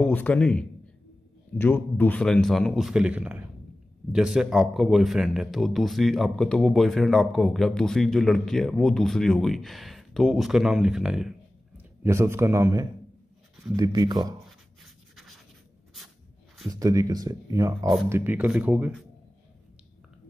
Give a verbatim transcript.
उसका नहीं, जो दूसरा इंसान हो उसका लिखना है। जैसे आपका बॉयफ्रेंड है तो दूसरी, आपका तो वो बॉयफ्रेंड आपका हो गया, अब दूसरी जो लड़की है वो दूसरी हो गई, तो उसका नाम लिखना है। जैसे उसका नाम है दीपिका, इस तरीके से यहाँ आप दीपिका लिखोगे